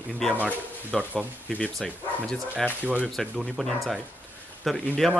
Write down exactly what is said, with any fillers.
India mart dot com ही website, म्हणजेच app किंवा website दोन्ही पण यांचं आहे. तर इंडिया